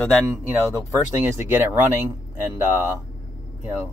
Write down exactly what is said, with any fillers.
So then, you know, the first thing is to get it running and, uh, you know,